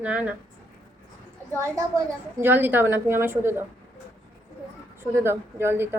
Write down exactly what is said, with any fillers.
না না জলটা জল দিতে হবে না, তুমি আমায় শুধু দাও, শুধু দাও, জল দিতে